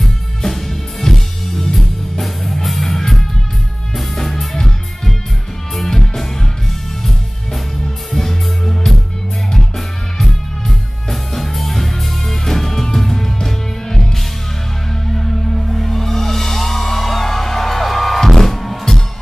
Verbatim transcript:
(no speech)